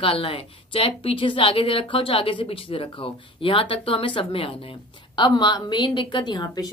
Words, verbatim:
निकालना है, चाहे पीछे से आगे से रखा हो चाहे आगे से पीछे से रखा हो, यहाँ तक तो हमें सब में आना है। अब मेन दिक्कत यहाँ पे